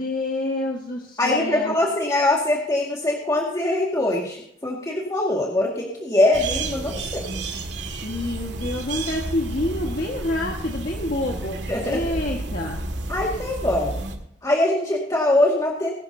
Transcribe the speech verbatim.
Deus do Aí ele céu. falou assim, aí eu acertei não sei quantos e errei dois. Foi o que ele falou. Agora o que que é mesmo, eu não sei. Meu Deus, um testezinho bem rápido, bem bobo. Eita. Aí tá bom. Aí a gente tá hoje na T